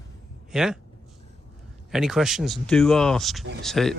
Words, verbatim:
Yeah? Any questions, do ask. So